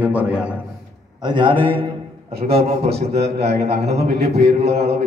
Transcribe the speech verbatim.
പറയാണ്. അത് ഞാൻ അശോക് പ്രസിദ്ധ ഗായകൻ അങ്ങനൊന്നും വലിയ പേരുള്ള ഒരാളോ